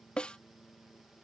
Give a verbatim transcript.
(no speech)